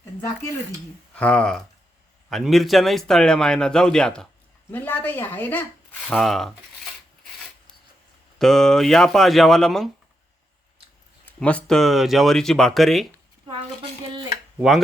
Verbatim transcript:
झाकेल होती. हा आणि मिरच्या नाहीच तळल्या मायना, जाऊ दे आता म्हणलं आता या आहे ना. हा तर या पा जेवाला मग मस्त ज्वारीची भाकर आहे, वांग पण केलेलं आहे. वांग